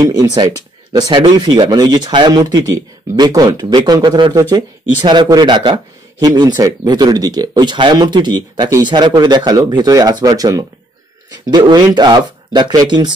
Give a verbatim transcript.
insight the shadowy figure মানে ওই যে ছায়া মূর্তিটি বেকন্ট বেকন্ট কথার অর্থ হচ্ছে ইশারা করে ডাকা হিম ইনসাইড ভেতরের দিকে ওই ছায়া মূর্তিটি তাকে ইশারা করে দেখালো ভেতরে আসবার জন্য দে ওয়েন্ট আপ দ্য ক্র্যাকিং